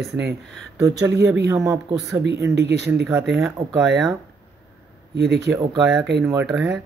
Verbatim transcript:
इसने। तो चलिए अभी हम आपको सभी इंडिकेशन दिखाते हैं। ओकाया, ये देखिए ओकाया का इन्वर्टर है।